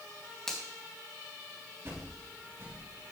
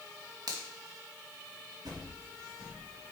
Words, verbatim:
(no speech)